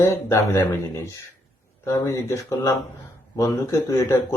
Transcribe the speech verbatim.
দামি দামি জিনিস। তো আমি জিজ্ঞেস করলাম বন্ধুকে, তুই এটা